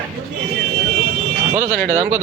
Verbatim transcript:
কত স্যার এটা দাম কত?